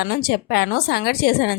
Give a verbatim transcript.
అని చెప్పాను, సంగటి చేశాను.